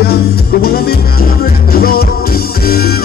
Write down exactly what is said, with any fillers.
como una niña de